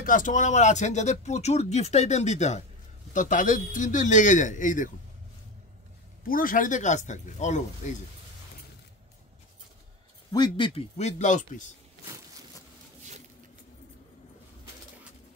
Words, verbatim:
Customer আমার আছেন যাদের প্রচুর গিফট আইটেম দিতে হয়, তো তাদের কিন্তু লেগে যায়। এই দেখুন পুরো শাড়িতে কাজ থাকবে অল ওভার, এই যে with BP with blouse piece.